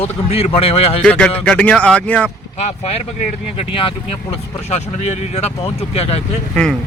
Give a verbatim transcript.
ਬਹੁਤ ਗੰਭੀਰ ਬਣੇ ਹੋਏ ਆ। ਗੱਡੀਆਂ ਆ ਗਈਆਂ, ਹਾਂ ਫਾਇਰ ਬ੍ਰਿਗੇਡ ਦੀਆਂ ਗੱਡੀਆਂ ਆ ਚੁੱਕੀਆਂ, ਪੁਲਿਸ ਪ੍ਰਸ਼ਾਸਨ ਵੀ ਜਿਹੜਾ ਪਹੁੰਚ ਚੁੱਕਿਆ ਹੈਗਾ ਇੱਥੇ।